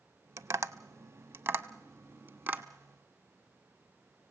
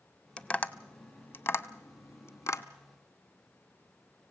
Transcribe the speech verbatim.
(no speech)